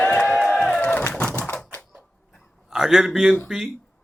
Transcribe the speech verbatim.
আগের বিএনপি